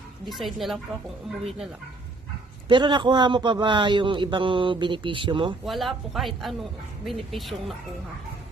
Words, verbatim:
decide na lang po akong umuwi na lang. Pero nakuha mo pa ba yung ibang benepisyo mo? Wala po kahit anong benepisyong nakuha.